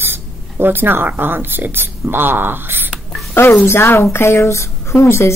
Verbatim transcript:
Well, it's not our aunt's, it's Ma's. Oh, I don't care whose is